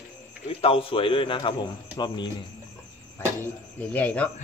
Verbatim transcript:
เตาสวยด้วยนะครับผมรอบนี้เนี่ยไปเรื่อยๆเนาะ